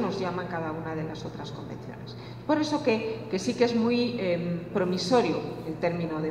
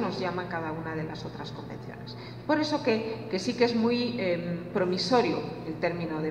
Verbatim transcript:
nos llaman cada una de las otras convenciones. Por eso que, que sí que es muy eh, promisorio el término de